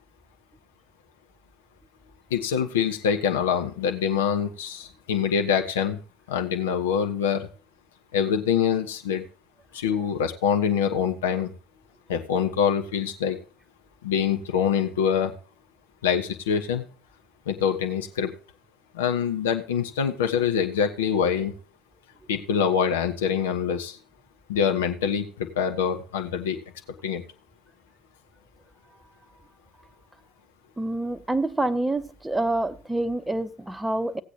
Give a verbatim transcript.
itself feels like an alarm that demands immediate action. And in a world where everything else lets you respond in your own time, a phone call feels like being thrown into a live situation without any script. And that instant pressure is exactly why people avoid answering unless they are mentally prepared or already expecting it. Mm, and the funniest uh, thing is how